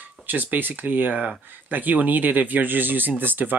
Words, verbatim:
just basically uh, like you would need it if you're just using this device.